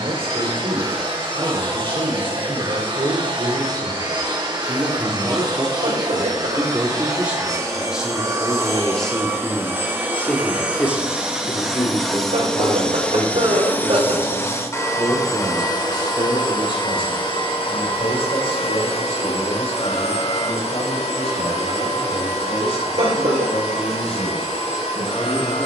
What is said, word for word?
Thank you.